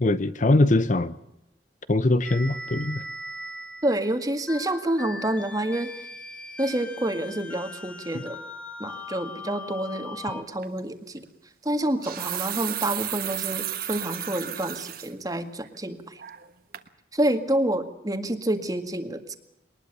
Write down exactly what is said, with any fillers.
问题。台湾的职场同事都偏老，对不对？对，尤其是像分行端的话，因为那些柜员是比较出街的嘛，就比较多那种像我差不多年纪。但是像总行的话，他们大部分都是分行做了一段时间再转进来，所以跟我年纪最接近的